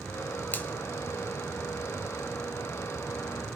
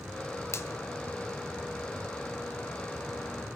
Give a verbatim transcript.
(no speech)